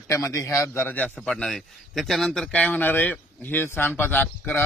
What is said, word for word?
पट्ट्यामध्ये ह्या जरा जास्त पडणार आहे. त्याच्यानंतर काय होणार आहे, हे सांडपाच अकरा